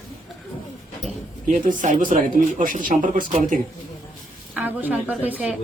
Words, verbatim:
বিয়ে তো চার বছর আগে, তুমি ওর সাথে সম্পর্ক করছো কবে থেকে? আগো সম্পর্ক হয়েছে